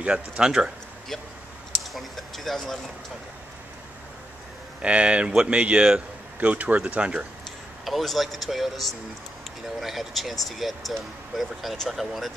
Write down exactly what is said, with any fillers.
You got the Tundra. Yep, twenty eleven Tundra. And what made you go toward the Tundra? I've always liked the Toyotas, and you know, when I had a chance to get um, whatever kind of truck I wanted,